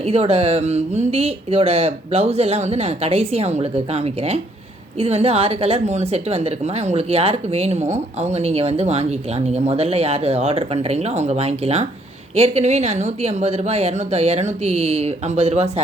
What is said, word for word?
இதோட முந்தி இதோட ப்ளவுஸ் எல்லாம் வந்து நான் கடைசியாக உங்களுக்கு காமிக்கிறேன். இது வந்து ஆறு கலர் மூணு செட்டு வந்திருக்குமா. உங்களுக்கு யாருக்கு வேணுமோ அவங்க நீங்கள் வந்து வாங்கிக்கலாம். நீங்கள் முதல்ல யார் ஆர்டர் பண்ணுறீங்களோ அவங்க வாங்கிக்கலாம். ஏற்கனவே நான் நூற்றி ஐம்பது ரூபா இரநூத்தி இரநூத்தி ஐம்பது ரூபா